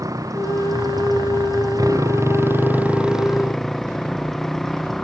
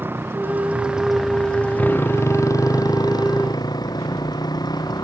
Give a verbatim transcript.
(no speech)